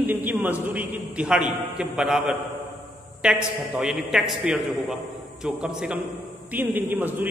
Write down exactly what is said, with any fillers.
दिन की मजदूरी की दिहाड़ी के बराबर टैक्स भरता हो, यानी टैक्स पेयर जो होगा, जो कम से कम तीन दिन की मजदूरी